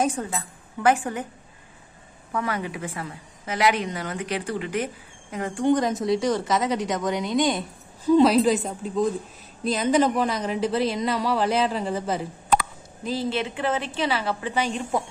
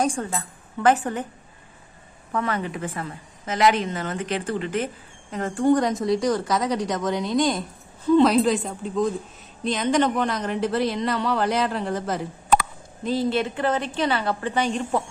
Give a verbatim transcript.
பாய் சொல்டா, பாய் சொல்லு. போமா அங்கிட்டு பேசாமல் விளையாடி இருந்தவன் வந்து கெடுத்து விட்டுட்டு எங்களை தூங்குறேன்னு சொல்லிட்டு ஒரு கதை கட்டிட்டா போகிறேன் நீனே. மைண்ட் வாய்ஸ் அப்படி போகுது. நீ அந்தனை போ, நாங்கள் ரெண்டு பேரும் என்னம்மா விளையாடுறங்கிறத பாரு. நீ இங்கே இருக்கிற வரைக்கும் நாங்கள் அப்படி தான் இருப்போம்.